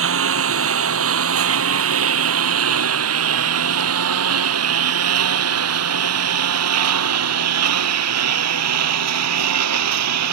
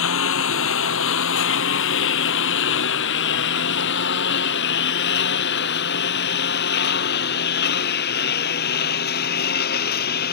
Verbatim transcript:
(no speech)